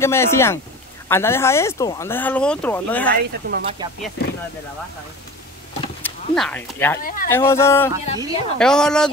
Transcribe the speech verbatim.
que me decían, anda deja esto, anda deja los otros, anda deja... Y dice tu mamá que a pie se vino desde la baja, ¿eh? Nah, ya, eso solo...